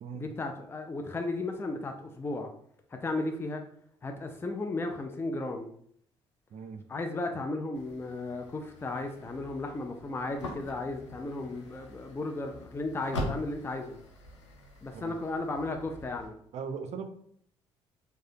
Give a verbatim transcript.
دي بتاعت، وتخلي دي مثلا بتاعت اسبوع، هتعمل ايه فيها؟ هتقسمهم مية وخمسين جرام. مم. عايز بقى تعملهم كفته، عايز تعملهم لحمه مفرومه عادي كده، عايز تعملهم برجر، اللي انت عايزه، تعمل اللي انت عايزه. بس انا انا بعملها كفته يعني. اه بس انا